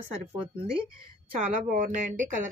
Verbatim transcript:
సరిపోతుంది. చాలా బాగున్నాయండి కలర్